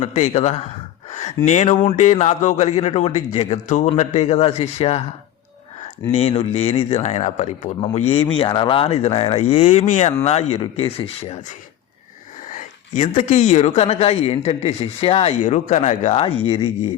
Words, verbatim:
ఉన్నట్టే కదా, నేను ఉంటే నాతో కలిగినటువంటి జగత్తు ఉన్నట్టే కదా శిష్య. నేను లేనిది నాయన పరిపూర్ణము, ఏమీ అనరానిది నాయన, ఏమీ అన్నా ఎరుకే శిష్య. అది ఇంతకీ ఎరుకనగా ఏంటంటే శిష్య, ఎరుకనగా ఎరిగి